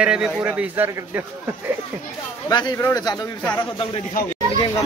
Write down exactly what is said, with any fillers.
मेरे भी पूरे बीस हजार कर दो। वैसे ही बनाने चालू भी सारा सौदा उरे दिखाओ।